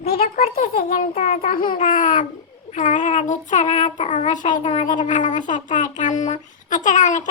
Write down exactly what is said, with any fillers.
Video করতেছি কিন্তু তোমরা ভালোবাসা দিচ্ছ না, তো অবশ্যই তোমাদের ভালোবাসাটা কাম্য। একটা